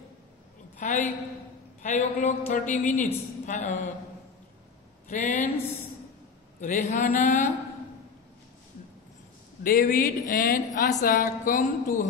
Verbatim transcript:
five five o'clock thirty minutes. Uh, friends Rehana, David and Asa come to